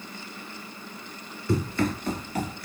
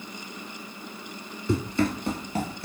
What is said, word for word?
(no speech)